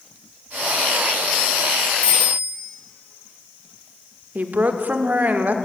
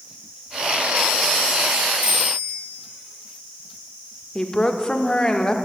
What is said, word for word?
He broke from her and left